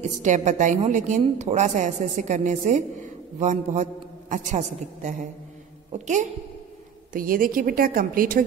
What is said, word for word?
Step बताई हूँ, लेकिन थोड़ा सा ऐसे ऐसे करने से वन बहुत अच्छा सा दिखता है। ओके, तो ये देखिए बेटा कंप्लीट हो